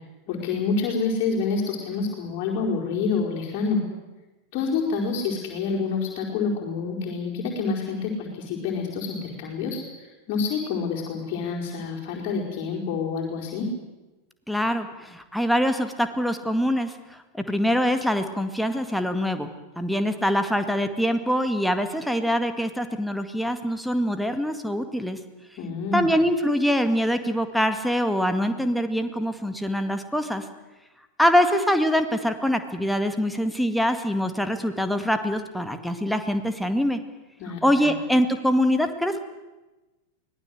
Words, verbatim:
porque muchas veces ven estos temas como algo aburrido o lejano. ¿Tú has notado si es que hay algún obstáculo común que impida que más gente participe en estos intercambios? No sé, como desconfianza, falta de tiempo o algo así. Claro, hay varios obstáculos comunes. El primero es la desconfianza hacia lo nuevo. También está la falta de tiempo y a veces la idea de que estas tecnologías no son modernas o útiles. Mm, También influye el miedo a equivocarse o a no entender bien cómo funcionan las cosas. A veces ayuda a empezar con actividades muy sencillas y mostrar resultados rápidos para que así la gente se anime. ah, Oye, claro. ¿en tu comunidad crees